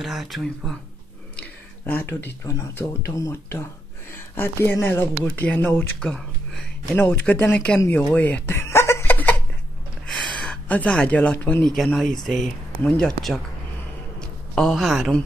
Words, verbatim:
Karácsonyfa. Látod, itt van az automata. Hát ilyen elavult, ilyen ócska. Ilyen ócska, de nekem jó, érted? Az ágy alatt van, igen, a izé. Mondjad csak. A három